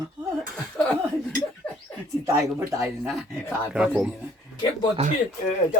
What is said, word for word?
สิตายก็ไม่ตายนะขาดครับผมเก็บบทที่เออ